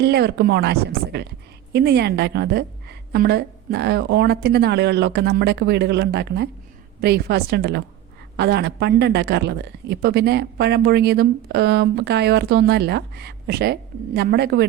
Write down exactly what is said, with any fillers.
എല്ലാവർക്കും ഓണാശംസകൾ. ഇന്ന് ഞാൻ ഉണ്ടാക്കുന്നത് നമ്മൾ ഓണത്തിൻ്റെ നാളുകളിലൊക്കെ നമ്മുടെയൊക്കെ വീടുകളിൽ ഉണ്ടാക്കുന്ന ബ്രേക്ക്ഫാസ്റ്റ് ഉണ്ടല്ലോ, അതാണ് പണ്ട് ഉണ്ടാക്കാറുള്ളത്. ഇപ്പോൾ പിന്നെ പഴം പുഴുങ്ങിയതും കായ വറുത്തതൊന്നുമല്ല, പക്ഷേ നമ്മുടെയൊക്കെ വീട്